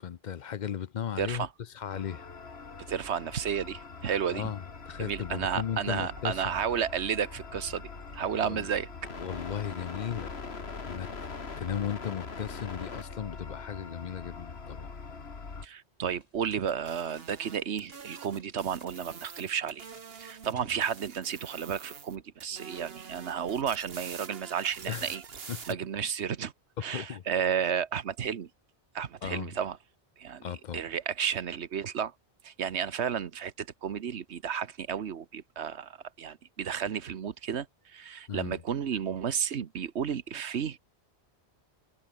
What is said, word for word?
فانت الحاجة اللي بتنام عليها بترفع بتصحى عليها. بترفع النفسية دي، حلوة دي. اه تخيل جميل. تبقى انا بتنام وانت انا انا مبتسم. هحاول اقلدك في القصة دي، هحاول اعمل وال- زيك. والله جميلة انك تنام وانت مبتسم، دي اصلا بتبقى حاجة جميلة جدا طبعا. طيب قول لي بقى، ده كده ايه الكوميدي؟ طبعا قلنا ما بنختلفش عليه. طبعا في حد انت نسيته، خلي بالك في الكوميدي، بس ايه يعني انا هقوله عشان ما الراجل ما يزعلش ان احنا ايه ما جبناش سيرته. آه، احمد حلمي. احمد حلمي اه طبعا. اه يعني طبعا. الرياكشن اللي بيطلع، يعني انا فعلا في حتة الكوميدي اللي بيضحكني قوي وبيبقى يعني بيدخلني في المود كده، لما مم. يكون الممثل بيقول الإفيه